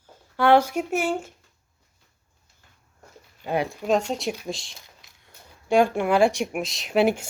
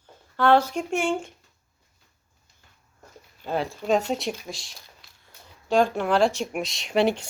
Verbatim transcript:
Housekeeping. Evet, burası çıkmış. Dört numara çıkmış. Ben ikisini